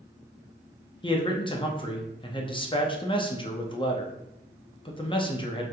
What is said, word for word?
He had written to Humphrey, and had despatched a messenger with the letter; but the messenger had